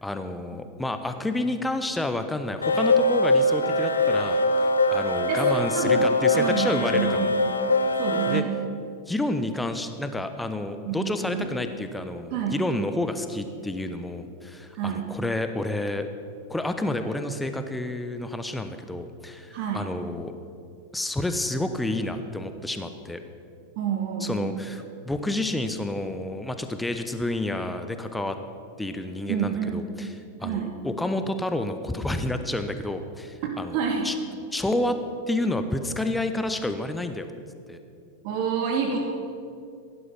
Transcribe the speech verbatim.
あの、まあ、あくびに関しては分かんない。他のところが理想的だったら、あの、我慢するかっていう選択肢は生まれるかも。で、議論に関し、なんか、あの、同調されたくないっていうか、あの、はい、議論の方が好きっていうのも、はい、あの、これ、俺、これあくまで俺の性格の話なんだけど、はい、あの、それすごくいいなって思ってしまって、その、僕自身、その、まあ、ちょっと芸術分野で関わっている人間なんだけど、うん、あの、はい、岡本太郎の言葉になっちゃうんだけど、あの、はい、調和っていうのはぶつかり合いからしか生まれないんだよっつって。おー、いい